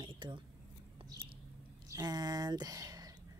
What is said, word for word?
ito. And